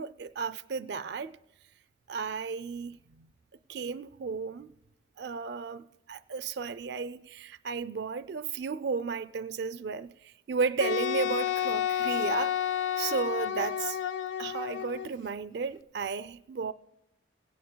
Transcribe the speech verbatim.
After that, I came home. Uh, sorry, I I bought a few home items as well. You were telling me about crockery, yeah. So that's how I got reminded. I bought